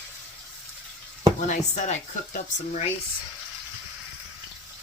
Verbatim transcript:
When I said I cooked up some rice,